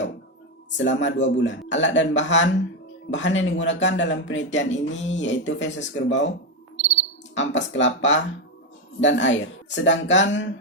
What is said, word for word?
selama dua bulan. Alat dan bahan bahan yang digunakan dalam penelitian ini yaitu feses kerbau, ampas kelapa, dan air. Sedangkan